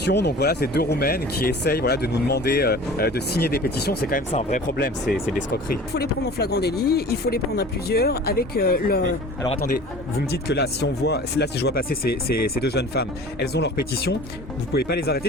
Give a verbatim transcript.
Donc voilà, ces deux Roumaines qui essayent voilà, de nous demander euh, de signer des pétitions. C'est quand même ça un vrai problème, c'est de l'escroquerie. Il faut les prendre en flagrant délit, il faut les prendre à plusieurs avec euh, leur... Mais, alors attendez, vous me dites que là, si on voit, là si je vois passer ces, ces, ces deux jeunes femmes, elles ont leur pétition, vous pouvez pas les arrêter?